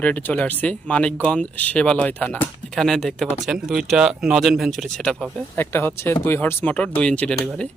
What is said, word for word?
Ready চলে আসছি মানিকগঞ্জ সেবালয় থানা। এখানে দেখতে পাচ্ছেন দুইটা নজেন ভেঞ্চুরি সেটআপ হবে। একটা হচ্ছে দুই হর্স মোটর দুই ইঞ্চি ডেলিভারি,